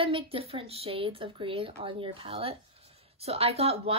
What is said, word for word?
make different shades of green on your palette. So I got one